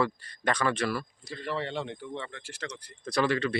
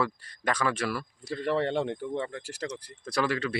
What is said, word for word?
দেখানোর জন্য। ভিতরে যাওয়া এলাও নেই, তবু আমরা চেষ্টা করছি। তো চলো একটু